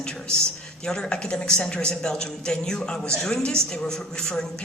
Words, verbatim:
centers. The other academic centers in Belgium, they knew I was doing this. They were referring